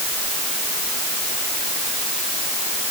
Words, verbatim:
(no speech)